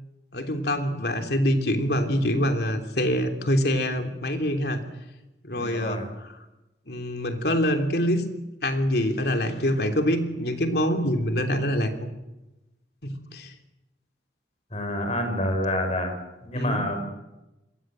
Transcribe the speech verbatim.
ở trung tâm và sẽ đi chuyển bằng di chuyển bằng, à, xe thuê xe máy riêng ha. Rồi, Đúng rồi. ờ, ừm, mình có lên cái list ăn gì ở Đà Lạt chưa? Bạn có biết những cái món gì mình nên ăn ở Đà Lạt hông? À, ăn Đà Lạt à? Nhưng mà Ừm.